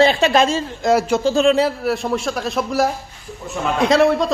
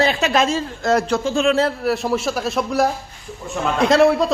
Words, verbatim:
একটা গাড়ির যত ধরনের সমস্যা থাকে সবগুলা এখানে ওই